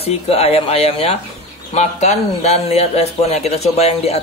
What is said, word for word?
ke ayam-ayamnya makan dan lihat responnya. Kita coba yang di atas.